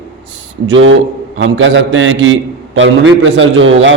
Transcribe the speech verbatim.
जो हम कह सकते हैं कि पल्मोनरी प्रेशर जो होगा